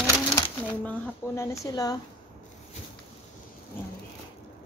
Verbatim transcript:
May mga hapunan na sila. Ayan.